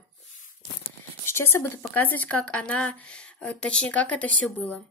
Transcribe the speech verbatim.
Сейчас я буду показывать, как она, точнее, как это все было.